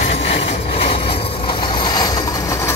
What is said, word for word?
(no speech)